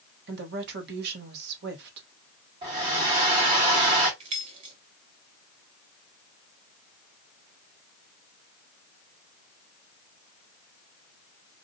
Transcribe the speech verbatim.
and the retribution was swift.